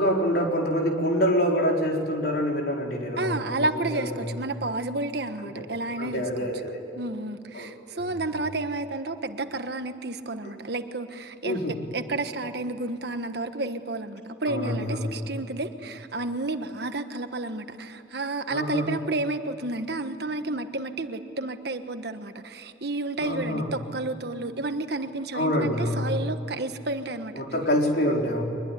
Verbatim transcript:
కాకుండా కొంతమంది కుండల్లో గూడా చేస్తుంటారని విన్నానండి నేను. ఆ! అలా కూడా జేసుకోవచ్చు. మన పాజిబిలిటీ అనమాట. ఎలా అయినా అదే. అదే. జేసుకోవచ్చు. అదే. హ్మ్. హ్మ్. సో, దాని తర్వాత ఏమైద్దంటే ఓ పెద్ద కర్ర అనేది తీసుకోవాలనమాట. లైక్ ఎ హుహు. ఎ ఎక్కడ స్టార్ట్ అయింది గుంత అన్నంత వరకు వెళ్ళిపోవాలనమాట. అప్పుడు ఏం జేయాలంటే ఆహా! సిక్స్టీన్త్‌ది అవన్నీ బాగా కలపాలనమాట. ఆహ్, అలా ఆహాహా! కలిపినప్పుడు ఏమైపోతుందంటే అంతా మనకి మట్టి మట్టి వెట్టు మట్టి అయిపోద్దనమాట. ఇవి ఉంటాయి ఆహా! జూడండి తొక్కలు, తోలు ఇవన్నీ కనిపించవు. అవునండి. ఎందుకంటే అవును. సాయిల్‌లో కలిసిపోయి ఉంటాయనమాట. మొత్తం కలిసిపోయి ఉంటాయి. అవును.